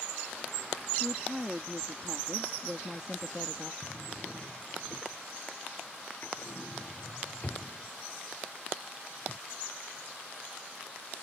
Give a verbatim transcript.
You're tired, Missus Packard, was my sympathetic option.